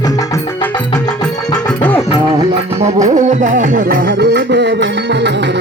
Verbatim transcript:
కాలమ్మ బోదారు రే Devamma